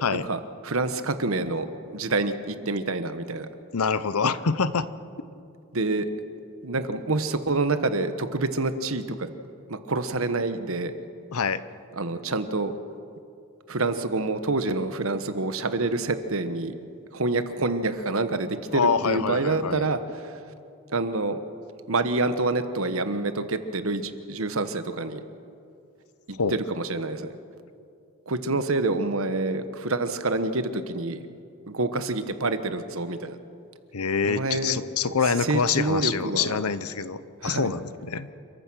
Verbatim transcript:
はい、なんかフランス革命の時代に行ってみたいなみたいな。なるほど。でなんかもしそこの中で特別な地位とか、まあ、殺されないで、はい、あのちゃんとフランス語も当時のフランス語を喋れる設定に翻訳こんにゃくかなんかでできてるっていう場合だったら、あのマリー・アントワネットはやめとけってルイじゅうさんせいとかに言ってるかもしれないですね。こいつのせいでお前フランスから逃げるときに豪華すぎてバレてるぞみたいな。へえ、ちょっと そ, そこら辺の詳しい話を知らないんですけど、あ、そうなんですね。